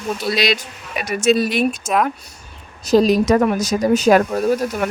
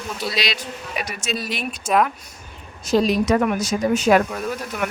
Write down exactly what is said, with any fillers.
বোতলের এটা যে লিঙ্কটা সেই লিঙ্কটা তোমাদের সাথে আমি শেয়ার করে দেবো। তো তোমাদের